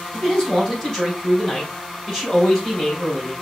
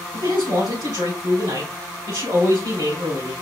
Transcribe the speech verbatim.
If it has wanted to drink through the night, it should always be made early.